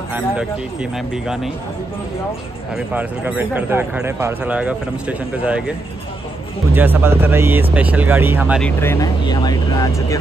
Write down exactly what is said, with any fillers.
I am lucky कि मैं भीगा नहीं। अभी पार्सल का वेट करते हुए खड़े, पार्सल आएगा फिर हम स्टेशन पे जाएंगे। तो जैसा पता चल रहा है ये स्पेशल गाड़ी हमारी ट्रेन है, ये हमारी ट्रेन आ चुकी है।